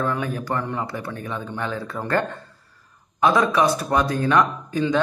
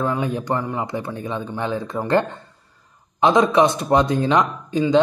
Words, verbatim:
வேணாலும் எப்போ வேணுமாலும் அப்ளை பண்ணிக்கலாம் அதுக்கு மேலே இருக்கிறவங்க. அதர் காஸ்ட் பார்த்தீங்கன்னா இந்த